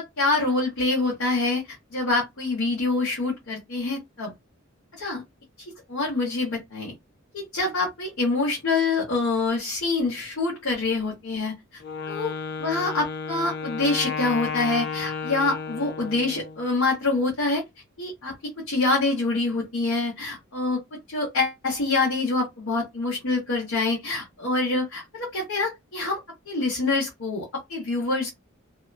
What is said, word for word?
क्या role play होता है जब आप कोई वीडियो शूट करते हैं तब? अच्छा, एक चीज़ और मुझे बताएँ कि जब आप कोई इमोशनल अ, सीन शूट कर रहे होते हैं, तो वह आपका उद्देश्य क्या होता है? या वो उद्देश्य अ, मात्र होता है कि आपकी कुछ यादें जुड़ी होती हैं, अ, कुछ ऐसी यादें जो आपको बहुत इमोशनल कर जाएँ और मतलब कहते हैं ना कि हम अपने लिसनर्स को, अपने व्यूअर्स